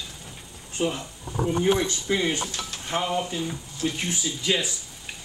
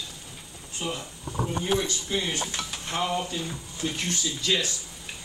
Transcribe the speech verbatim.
So, from your experience, how often would you suggest